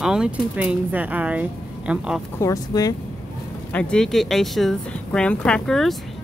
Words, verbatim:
Only two things that I am off course with. I did get Aisha's graham crackers